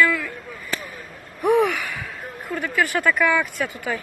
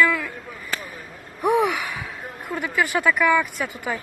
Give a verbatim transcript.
Uff, kurde, pierwsza taka akcja tutaj.